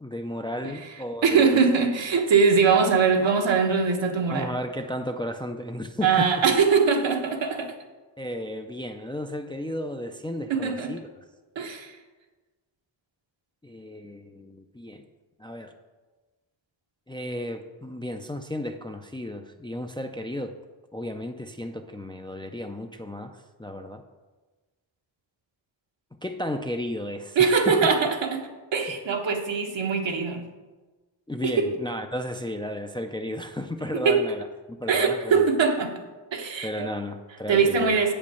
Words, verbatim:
de moral o de... Sí, sí, vamos a ver, vamos a ver dónde está tu moral. Vamos a ver qué tanto corazón tengo. Ah. eh, bien, de un ser querido de cien desconocidos. eh, bien, a ver. Eh, bien, son cien desconocidos y un ser querido, obviamente siento que me dolería mucho más, la verdad. ¿Qué tan querido es? No, pues sí, sí, muy querido. Bien, no, entonces sí, la debe ser querido. Perdónamela, perdónamela. Pero no, no. Te viste muy des